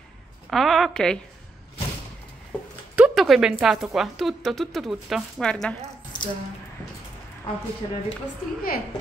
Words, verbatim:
Ok. Tutto coibentato qua, tutto, tutto, tutto, guarda. Yes. Oh, qui c'è le ricostigliette.